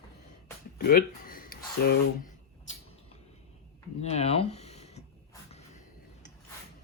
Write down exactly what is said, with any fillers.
Good. So now